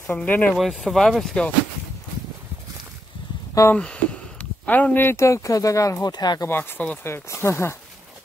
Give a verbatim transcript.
from dinner was survival skills. Um, I don't need to because I got a whole tackle box full of hooks.